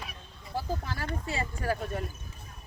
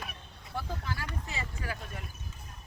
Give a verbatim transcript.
কত পানা ভেসে যাচ্ছে দেখো জলে।